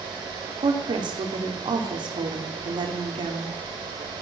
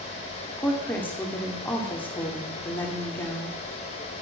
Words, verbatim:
Poor Chris will get an awful scolding for letting him go.